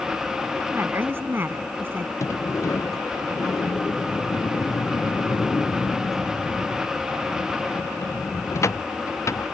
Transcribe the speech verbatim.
"What is the matter?" he said quietly. "Nothing."